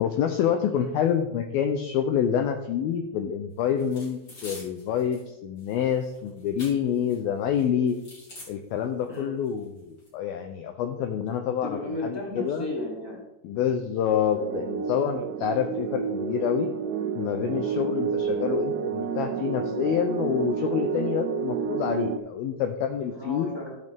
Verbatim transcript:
وفي نفس الوقت اكون حابب مكان الشغل اللي انا فيه بالانفايرمنت، الفايبس، الناس، مديريني، زمايلي، الكلام ده كله. يعني افضل ان انا طبعا تبقى اكون حابب مرتاح كده. نفسيا يعني. بالظبط، لان طبعا انت عارف في فرق كبير قوي ما بين الشغل انت شغال وانت مرتاح فيه نفسيا، وشغل تاني بس مفروض عليك او انت مكمل اه فيه فعلا.